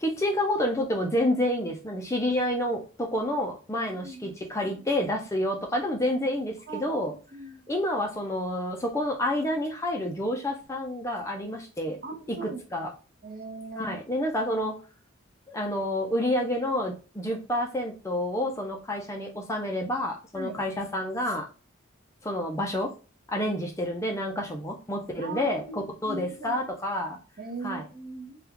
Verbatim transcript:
キッチンカーごとにとっても全然いいんです。なんで知り合いのとこの前の敷地借りて出すよとかでも全然いいんですけど、今はそのそこの間に入る業者さんがありまして、いくつか。はい、でなんかそのあの売上の じゅっパーセント をその会社に納めれば、その会社さんがその場所アレンジしてるんで、何箇所も持ってるんで、ここどうですかとか、はい、